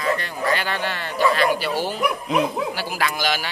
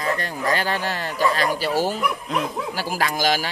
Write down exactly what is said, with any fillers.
Cái thằng bé đó nó cho ăn cho uống, ừ. Nó cũng đăng lên đó.